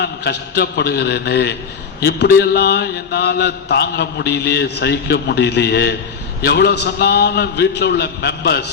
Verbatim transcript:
நான் கஷ்டப்படுகிறேனே, இப்படியெல்லாம் என்னால் தாங்க முடியலையே, சகிக்க முடியலையே. எவ்வளோ சொன்னாலும் வீட்டில் உள்ள மெம்பர்ஸ்